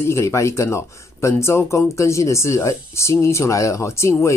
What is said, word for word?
一个礼拜一更哦。本周更更新的是，哎，新英雄来了哈，近卫